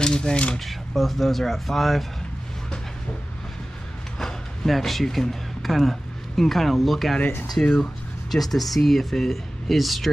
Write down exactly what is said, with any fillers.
anything, which both of those are at five. Next, you can kind of you can kind of look at it too, just to see if it is straight.